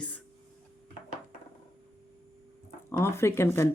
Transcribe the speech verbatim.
African country.